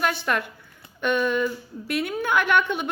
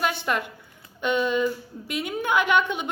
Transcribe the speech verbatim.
Arkadaşlar benimle alakalı